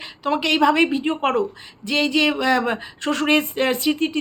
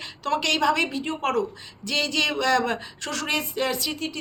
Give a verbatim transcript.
তোমাকে এইভাবেই ভিডিও করো যে এই যে শ্বশুরের স্মৃতি